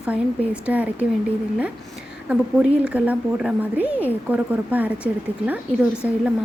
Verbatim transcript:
Fine பேஸ்ட்டாக அரைக்க வேண்டியதில்லை. நம்ம பொரியலுக்கெல்லாம் போடுற மாதிரி கொர கொரப்பாக அரைச்சி எடுத்துக்கலாம். இது ஒரு சைடில்